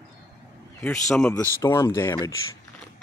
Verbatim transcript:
Here's some of the storm damage